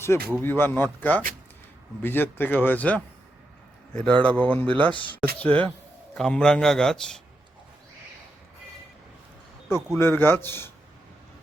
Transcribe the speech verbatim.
হচ্ছে ভুবি বা নটকা বীজের থেকে হয়েছে। এটা একটা বগনবিলাস, হচ্ছে কামরাঙ্গা গাছ, তো কুলের গাছ,